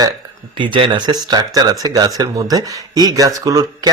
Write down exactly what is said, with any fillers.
Design আছে, structure আছে গাছের মধ্যে। এই গাছগুলোর